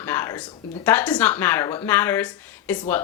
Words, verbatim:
matters. That does not matter. What matters is what